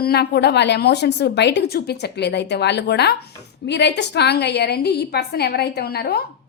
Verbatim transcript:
ఉన్నా కూడా వాళ్ళ ఎమోషన్స్ బయటకు చూపించట్లేదు. అయితే వాళ్ళు కూడా మీరైతే స్ట్రాంగ్ అయ్యారండి. ఈ పర్సన్ ఎవరైతే ఉన్నారో